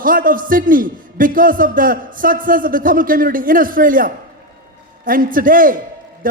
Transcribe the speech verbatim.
heart of Sydney because of the success of the Tamil community in Australia. And today,